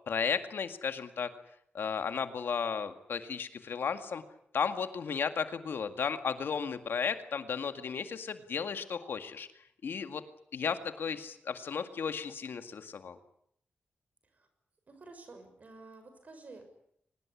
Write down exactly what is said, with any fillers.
проектной, скажем так, э, она была практически фрилансом. Там вот у меня так и было. Дан огромный проект, там дано три месяца, делай что хочешь. И вот я в такой с обстановке очень сильно стрессовал. Ну хорошо, а, вот скажи,